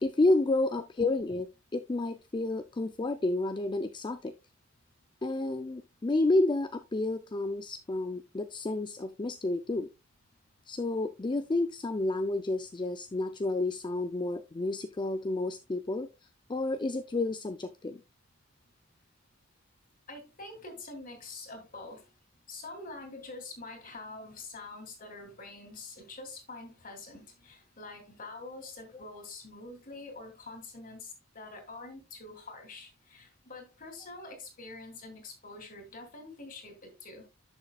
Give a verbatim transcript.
If you grow up hearing it, it might feel comforting rather than exotic. And maybe the appeal comes from that sense of mystery too. So, do you think some languages just naturally sound more musical to most people, or is it really subjective? I think it's a mix of both. Some languages might have sounds that our brains just find pleasant, like vowels that roll smoothly or consonants that aren't too harsh. But personal experience and exposure definitely shape it too.